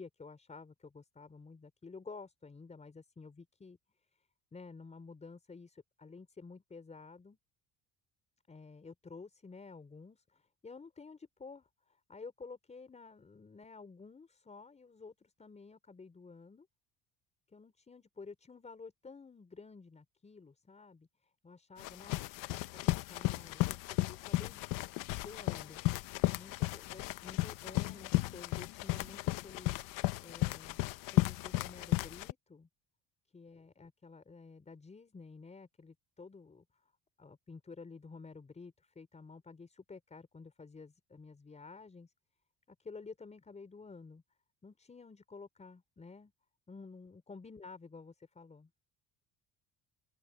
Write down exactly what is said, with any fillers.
que eu achava que eu gostava muito daquilo, eu gosto ainda, mas assim, eu vi que, né, numa mudança isso, além de ser muito pesado, eh, eu trouxe, né, alguns, e eu não tenho onde pôr. Aí eu coloquei na né, alguns só e os outros também eu acabei doando, que eu não tinha onde pôr. Eu tinha um valor tão grande naquilo, sabe. Eu achava, nossa, eu acabei doando. Muito muito bom, muitas coisas. Eu tinha muito aquele, eh, aquele desenho Grito, que é aquela, eh, da Disney, né, aquele todo a pintura ali do Romero Brito, feita à mão, paguei super caro quando eu fazia as as minhas viagens. Aquilo ali eu também acabei doando. Não tinha onde colocar, né, não não combinava igual você falou.